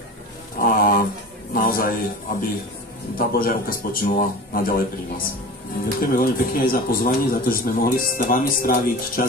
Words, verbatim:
a naozaj, aby tá Božia ruka spočinula naďalej pri vás. Ďakujeme veľmi pekne aj za pozvanie, za to, že sme mohli s vami stráviť čas.